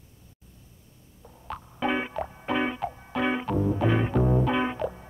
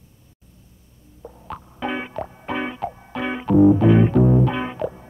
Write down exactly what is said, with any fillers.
(no speech)